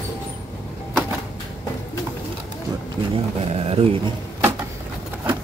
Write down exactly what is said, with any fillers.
Buat ini baru ini.